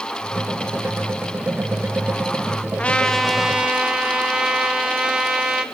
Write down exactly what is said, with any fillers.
(no speech)